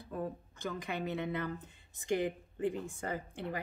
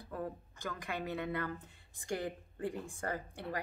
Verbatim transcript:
or John came in and um, scared Livy. So anyway.